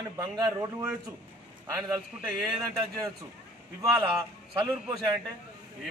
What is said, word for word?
బంగారు రోడ్లు పోయొచ్చు, ఆయన తలుచుకుంటే ఏదంటే అది చేయొచ్చు. ఇవాళ సలూరు పోసా అంటే